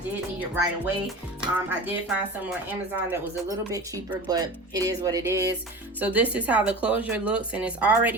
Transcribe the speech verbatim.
did need it right away. Um, I did find some on Amazon that was a little bit cheaper, but it is what it is. So this is how the closure looks, and it's already